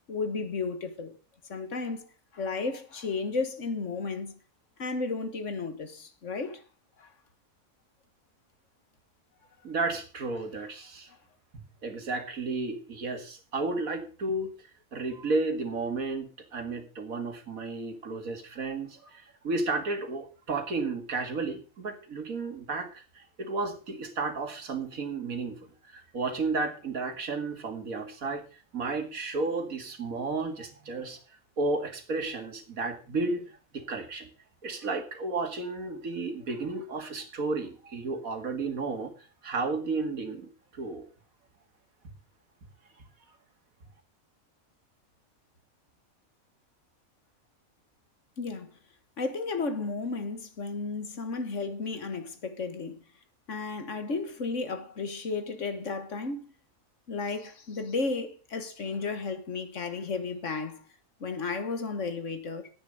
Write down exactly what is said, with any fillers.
would be beautiful. Sometimes life changes in moments and we don't even notice, right? That's true. That's exactly, yes. I would like to replay the moment I met one of my closest friends. We started o- talking casually, but looking back, it was the start of something meaningful. Watching that interaction from the outside might show the small gestures or expressions that build the connection. It's like watching the beginning of a story. You already know how the ending to. Yeah, I think about moments when someone helped me unexpectedly and I didn't fully appreciate it at that time. Like the day a stranger helped me carry heavy bags when I was on the elevator.